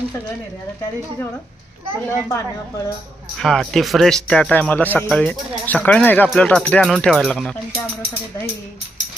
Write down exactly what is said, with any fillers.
सगळं नेले. आता त्या दिवशी तेवढं फुलं पानं फळं हा ते फ्रेश त्या टायमाला सकाळी सकाळी नाही का आपल्याला रात्री आणून ठेवायला लागणार. पंचामृतासाठी दही